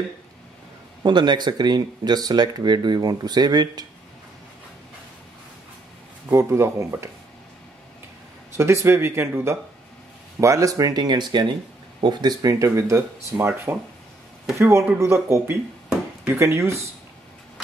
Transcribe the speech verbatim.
On the next screen, just select where do you want to save it. Go to the home button. So this way we can do the wireless printing and scanning of this printer with the smartphone. If you want to do the copy, you can use